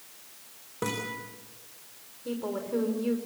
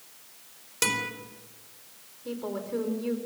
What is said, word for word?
People with whom you